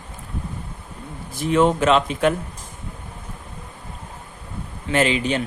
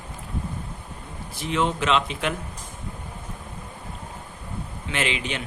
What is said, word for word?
geographical meridian